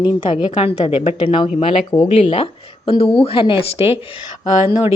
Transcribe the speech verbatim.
ನಿಂತಾಗೆ ಕಾಣ್ತದೆ. ಬಟ್ ನಾವು ಹಿಮಾಲಯಕ್ಕೆ ಹೋಗಲಿಲ್ಲ, ಒಂದು ಊಹನೆ ಅಷ್ಟೇ. ನೋಡಿ